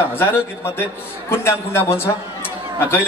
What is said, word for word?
हजारौं गीतमध्ये कुन काम कुन काम हुन्छ कहिले